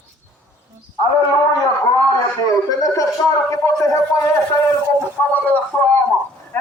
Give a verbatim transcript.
Aleluia, glória a Deus. É necessário que você reconheça Ele como Salvador da sua alma.